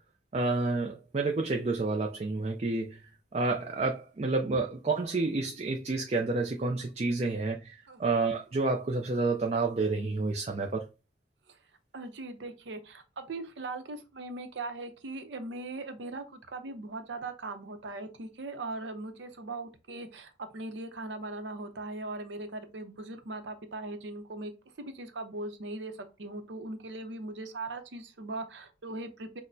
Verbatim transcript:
अ, मेरे कुछ एक दो सवाल आपसे यूँ हैं कि अ, आप मतलब कौन-सी इस इस चीज़ के अंदर ऐसी कौन-सी चीज़ें हैं हुँ, हुँ। अ, जो आपको सबसे ज़्यादा तनाव दे रही हों इस समय पर? अ, जी देखिए, अभी फ़िलहाल के समय में क्या है कि मैं मेरा खुद का भी बहुत ज़्यादा काम होता है, ठीक है? और मुझे सुबह उठ के अपने लिए खाना बनाना होता है और मेरे घर पे बुज़ुर्ग माता-पिता हैं जिनको मैं किसी भी चीज़ का बोझ नहीं दे सकती हूँ, तो उनके लिए भी मुझे सारा चीज़ सुबह जो है प्रिपेयर